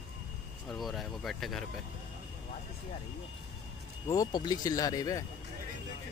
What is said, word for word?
और वो रहा है, वो बैठे घर पे, वो पब्लिक चिल्ला रही है।